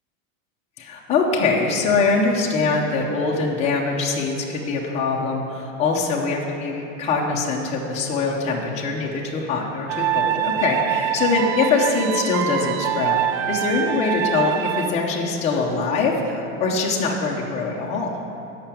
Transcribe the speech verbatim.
Okay, so I understand that old and damaged seeds could be a problem. Also, we have to be cognizant of the soil temperature, neither too hot nor too cold. Okay, so then if a seed still doesn't sprout, is there any way to tell if it's actually still alive or it's just not going to grow at all?